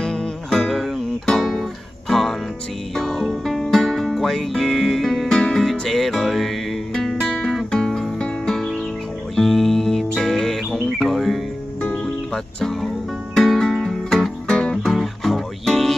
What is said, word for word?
向頭盼自由歸於這裏，何以這恐懼沒不走？